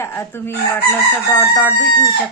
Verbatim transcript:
तुम्ही वाटलं तर डॉट डॉट बी ठेवू शकता.